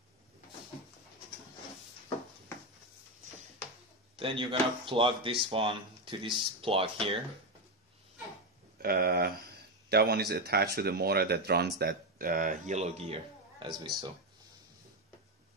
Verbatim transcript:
Then you're gonna plug this one to this plug here. Uh, that one is attached to the motor that runs that uh, yellow gear, as we saw.